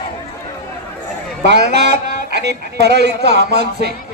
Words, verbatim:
बाळनाथ आणि परळीचा अमन सिंग